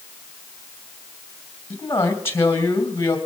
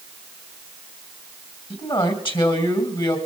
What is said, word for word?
Didn't I tell you we are